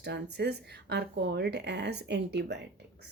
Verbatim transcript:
substances are called as antibiotics.